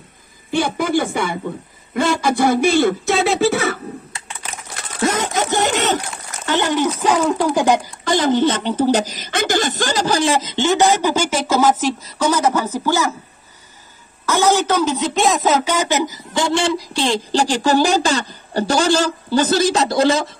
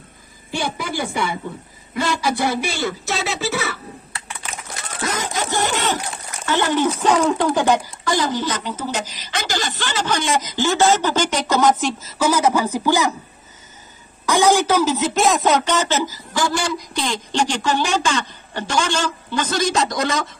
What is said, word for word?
Tiap-tiap sekarang rat ajaib cada pita rat ajaib alang di sang tung kadat alang di lak tung dat antara sana panle leader bupete komatsip komada pansi pulang alang itom bizipia sarkar pen government ki laki kumota dolo musurita dolo